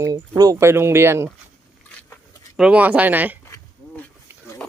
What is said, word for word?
ลูกไปโรงเรียนรถมอเตอร์ไซค์ไหน